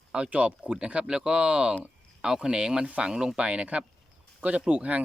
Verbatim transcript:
เอาจอบขุดนะครับแล้วก็เอาแขนงมันฝังลงไปนะครับก็จะปลูกห่าง